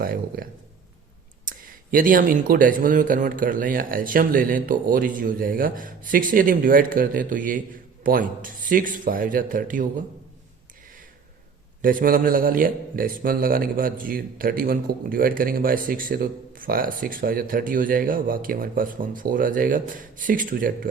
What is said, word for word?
Five हो गया। यदि हम इनको डेसिमल में कन्वर्ट कर लें या एलसीएम ले लें तो और इजी हो जाएगा। सिक्स से यदि हम डिवाइड करते हैं तो ये पॉइंट सिक्स फाइव या थर्टी होगा। डेसिमल हमने लगा लिया, डेसिमल लगाने के बाद जी थर्टी वन को डिवाइड करेंगे बाय सिक्स से तो फाइव सिक्स फाइव या थर्टी हो जाएगा, बाकी हमारे पास वन फोर आ जाएगा। सिक्स टू या ट्वेल्व